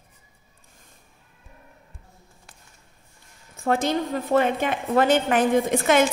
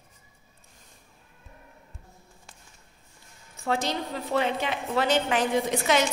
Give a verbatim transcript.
fourteen four eight क्या one eight nine zero, तो इसका